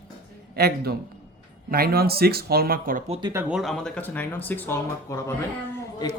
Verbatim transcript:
একদম nine one six hallmark করা, প্রত্যেকটা গোল্ড আমাদের কাছে নাইন ওয়ান সিক্স হলমার্ক করা পাবেন।